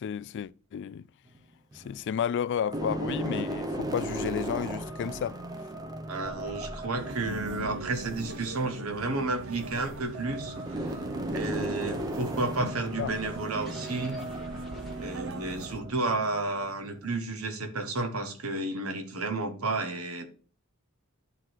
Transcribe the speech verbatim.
C'est, c'est, c'est, c'est malheureux à voir, oui, mais il faut pas juger les gens juste comme ça. Euh, je crois que après cette discussion, je vais vraiment m'impliquer un peu plus. Et pourquoi pas faire du bénévolat aussi. Et, et surtout à ne plus juger ces personnes parce qu'ils ne méritent vraiment pas. Et